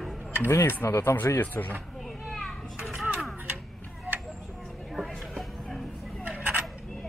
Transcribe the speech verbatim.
Вниз надо, там же есть уже.